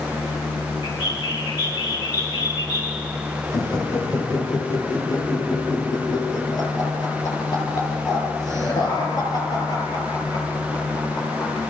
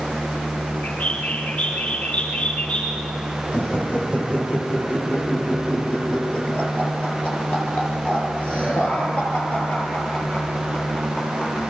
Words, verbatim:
(no speech)